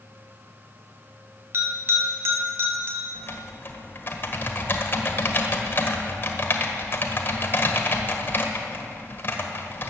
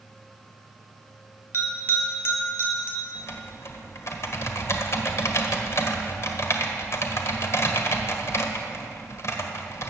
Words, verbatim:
(no speech)